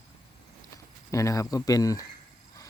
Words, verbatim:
เนี่ยนะครับก็เป็น